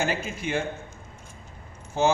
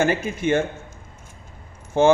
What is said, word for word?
connect it here. For